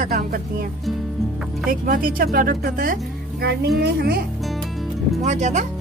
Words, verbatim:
काम करती हैं। एक बहुत ही अच्छा प्रोडक्ट होता है, गार्डनिंग में हमें बहुत ज़्यादा